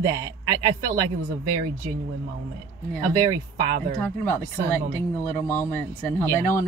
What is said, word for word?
that. I, I felt like it was a very genuine moment. Yeah. A very father. And talking about the collecting moment. the little moments and how yeah. they don't